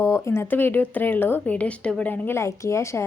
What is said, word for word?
അപ്പോൾ ഇന്നത്തെ വീഡിയോ ഇത്രയേ ഉള്ളൂ. വീഡിയോ ഇഷ്ടപ്പെടുകയാണെങ്കിൽ ലൈക്ക് ചെയ്യുക, ഷെയർ